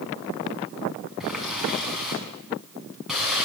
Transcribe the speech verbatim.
(no speech)